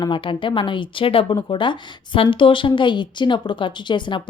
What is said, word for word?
అనమాట. అంటే మనం ఇచ్చే డబ్బును కూడా సంతోషంగా ఇచ్చినప్పుడు, ఖర్చు చేసినప్పుడు